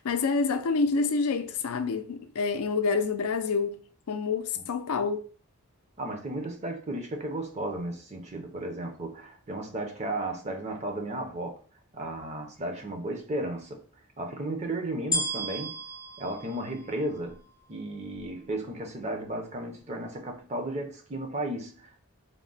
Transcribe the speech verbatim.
Mas é exatamente desse jeito, sabe? É, em lugares no Brasil, como São Paulo. Ah, mas tem muita cidade turística que é gostosa nesse sentido. Por exemplo, tem uma cidade que é a cidade natal da minha avó. A cidade chama Boa Esperança. Ela fica no interior de Minas também. Ela tem uma represa que fez com que a cidade basicamente se tornasse a capital do jet ski no país.